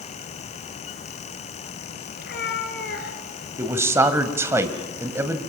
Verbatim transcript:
It was soldered tight, and ev